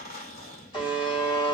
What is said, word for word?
(no speech)